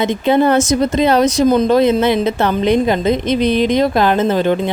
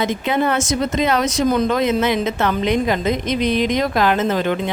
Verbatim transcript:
മരിക്കാൻ ആശുപത്രി ആവശ്യമുണ്ടോ എന്ന എൻ്റെ തംബ്നെയിൽ കണ്ട് ഈ വീഡിയോ കാണുന്നവരോട് ഞാൻ